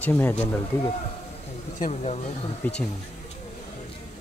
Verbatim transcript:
पीछे में है जनरल, ठीक है पीछे में जाऊँगा, पीछे में